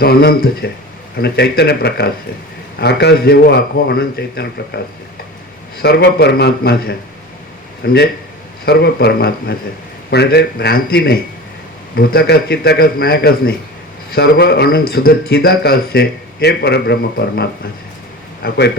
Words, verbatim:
તો અનંત છે અને ચૈતન્ય પ્રકાશ છે. આકાશ જેવો આખો અનંત ચૈતન્ય પ્રકાશ છે. સર્વ પરમાત્મા છે, સમજે? સર્વ પરમાત્મા છે, પણ એટલે ભ્રાંતિ નહીં, ભૂતાકાશ ચિત્તાકાશ માયાકાશ નહીં, સર્વ અનંત શુદ્ધ ચિદાકાશ છે, એ પરબ્રહ્મ પરમાત્મા છે. આ કોઈ